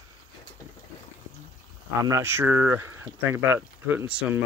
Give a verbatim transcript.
I'm not sure. I think about putting some